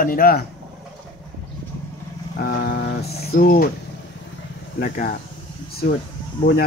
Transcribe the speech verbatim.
อันนี้เด้ออ่าสูตรแล้วก็สูตรบุญ